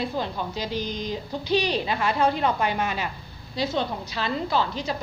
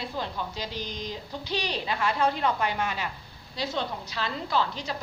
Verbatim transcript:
ในส่วนของเจดีย์ทุกที่นะคะเท่าที่เราไปมาเนี่ยในส่วนของชั้นก่อนที่จะ